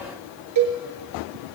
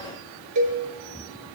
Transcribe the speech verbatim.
(no speech)